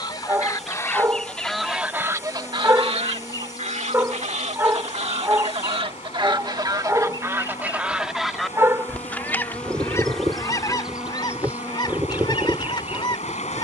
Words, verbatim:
(no speech)